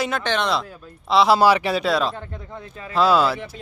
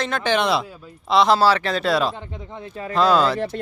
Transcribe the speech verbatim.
ਇਹਨਾਂ ਟਾਇਰਾਂ ਦਾ ਆਹ ਮਾਰਕਿਆਂ ਦੇ ਟਾਇਰ ਆ ਹਾਂ